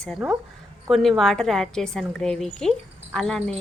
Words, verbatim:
చేశాను, కొన్ని water add చేశాను గ్రేవీకి. అలానే